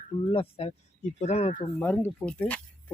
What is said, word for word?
ஃபுல்லாக ச இப்போ தான் இப்போ மருந்து போட்டு